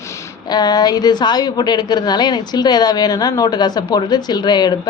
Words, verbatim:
இது சாவி போட்டு எடுக்கிறதுனால எனக்கு சில்லறை ஏதாவது வேணும்னா நோட்டு காசை போட்டுட்டு சில்லறையை எடுப்பேன்.